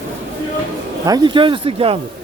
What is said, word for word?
Hangi köylüsün Kamil?